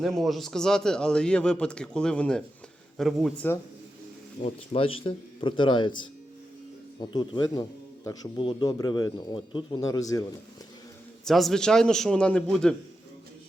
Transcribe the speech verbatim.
Не можу сказати, але є випадки, коли вони рвуться. От, бачите, протираються. Отут видно, так, щоб було добре видно. От, тут вона розірвана. Ця, звичайно, що вона не буде